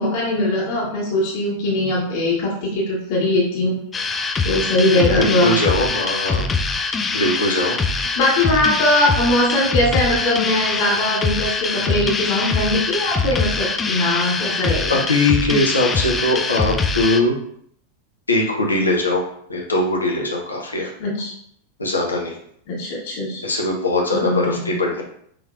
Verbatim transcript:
मौका नहीं मिला था, अब मैं सोच रही हूँ कि नहीं अब एक हफ्ते की ट्रिप कर ही लेती हूँ, तो सही रहेगा थोड़ा। बिल्कुल जाओ, हाँ, बिल्कुल जाओ। बाकी वहाँ का मौसम कैसा है? मतलब मैं ज़्यादा विंटर्स के कपड़े लेके जाऊँ ठंड के या फिर मतलब कि हाँ, कैसा रहेगा? अभी के हिसाब से तो आप एक हुडी ले जाओ या दो हुडी ले जाओ, काफी है। अच्छ ज्यादा नहीं। अच्छा, अच्छा, अच्छा। ऐसे कोई बहुत ज्यादा बर्फ नहीं हम्म। पड़नी।